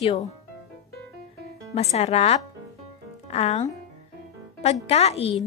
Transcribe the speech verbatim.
sityo. Masarap ang pagkain.